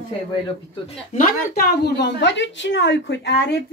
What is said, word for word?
Félve egy lopított. Nagyon távol van, vagy ott csináljuk, hogy arrébb